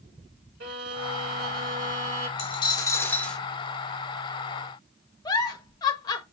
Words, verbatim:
(no speech)